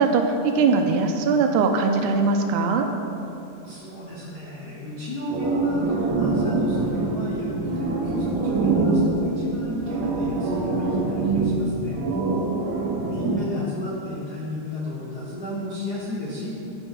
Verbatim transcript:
だと意見が出やすそうだと感じられますか？そうですね。うちの業界だと男性とその場合や個人の競争上位に出すのが一番意見が出やすい雰囲気な気がしますね。みんなで集まっているタイミングだと雑談もしやすいですし、